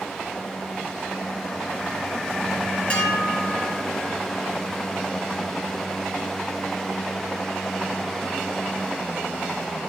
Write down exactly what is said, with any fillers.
(no speech)